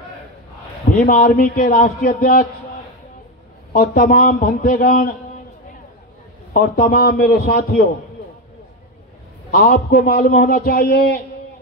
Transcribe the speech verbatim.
Bhim army के राष्ट्रीय अध्यक्ष और तमाम भंतेगण और तमाम मेरे साथियों, आपको मालूम होना चाहिए